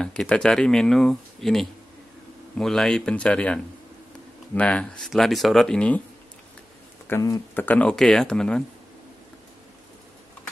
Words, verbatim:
Kita cari menu ini, mulai pencarian. Nah, setelah disorot ini, tekan, tekan OK ya teman-teman.